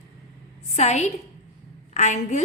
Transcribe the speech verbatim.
side, angle,